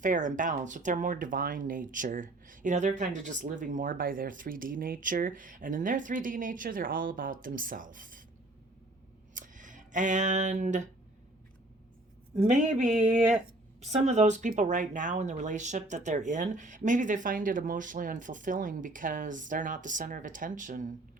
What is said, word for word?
fair and balanced with their more divine nature. You know, they're kind of just living more by their three D nature. And in their three D nature, they're all about themselves. And maybe some of those people right now in the relationship that they're in, maybe they find it emotionally unfulfilling because they're not the center of attention.